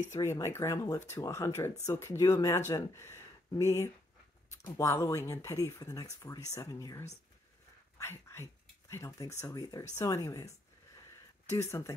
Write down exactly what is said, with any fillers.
and my grandma lived to a hundred. So can you imagine me wallowing in pity for the next forty-seven years? I, I, I don't think so either. So anyways, do something.